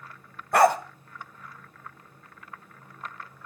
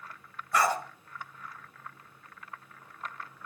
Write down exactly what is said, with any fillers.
(no speech)